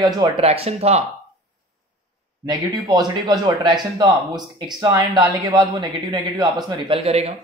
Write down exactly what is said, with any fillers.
का जो अट्रैक्शन था, नेगेटिव पॉजिटिव का जो अट्रैक्शन था, वो एक्स्ट्रा आयन डालने के बाद वो नेगेटिव नेगेटिव आपस में रिपेल करेगा।